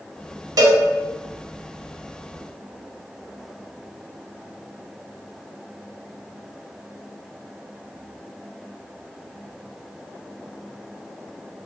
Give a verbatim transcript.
(no speech)